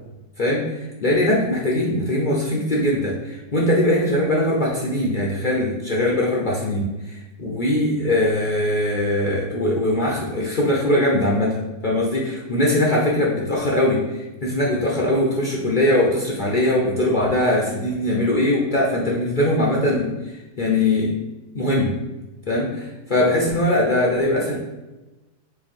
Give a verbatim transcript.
فاهم؟ لان لا، محتاجين محتاجين موظفين كتير جدا. وانت هتبقى هنا شغال بقالك اربع سنين، يعني تخيل شغال بقالك اربع سنين، و آه، و- ومعاه خب- الخبره خبره جامده عامه، فاهم قصدي؟ والناس هناك على فكره بتتاخر قوي، الناس هناك بتتاخر قوي وتخش كليه وتصرف عليها وبيفضلوا بعدها سنين يعملوا ايه وبتاع، فانت بالنسبه لهم عامه يعني مهم، فاهم؟ فبحس ان هو لا، ده ده هيبقى اسهل.